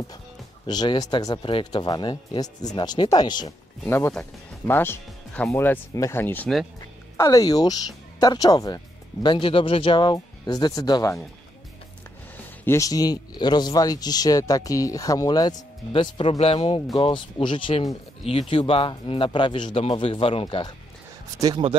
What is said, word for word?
że jest tak zaprojektowany, jest znacznie tańszy. No bo tak, masz hamulec mechaniczny, ale już tarczowy. Będzie dobrze działał? Zdecydowanie. Jeśli rozwali Ci się taki hamulec, bez problemu go z użyciem YouTube'a naprawisz w domowych warunkach. W tych modelach